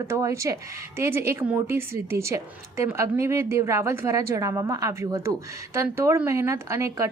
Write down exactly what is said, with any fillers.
હોય છે તે જ એક મોટી સિદ્ધિ છે તેમ અગ્નિવીર દેવ રાવલ દ્વારા જણાવવામાં આવ્યું હતું. તનતોડ મહેનત અને